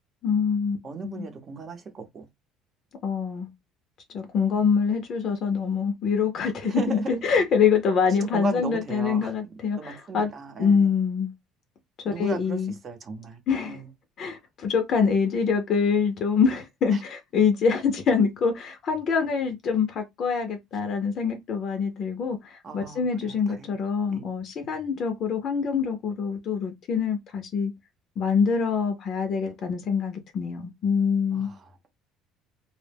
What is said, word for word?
음. 어느 분이어도 공감하실 거고. 어. 진짜 공감을 해 주셔서 너무 위로가 되는데 그리고 또 많이 진짜 공감이 너무 반성도 되는 돼요. 것 같아요. 네 아 맞습니다. 예. 음. 저의 누구나 그럴 수 이 있어요 정말. 음. 부족한 의지력을 좀 의지하지 않고 '환경을 좀 바꿔야겠다.'라는 생각도 많이 들고 아 말씀해 그래요? 주신 다행입니다. 것처럼 예. 어 시간적으로 환경적으로도 루틴을 다시 만들어 봐야 되겠다는 생각이 드네요. 음. 아.